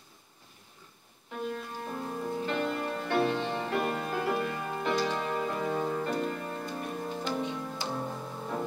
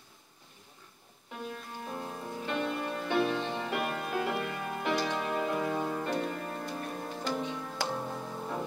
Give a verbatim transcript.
(no speech)